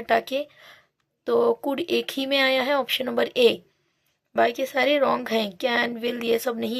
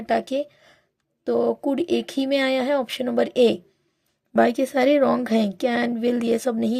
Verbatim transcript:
हटाके, तो कुड एक ही में आया है ऑप्शन नंबर ए। बाकी सारे रॉन्ग हैं, कैन, विल ये सब नहीं